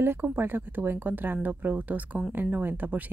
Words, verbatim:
Les comparto que estuve encontrando productos con el noventa por ciento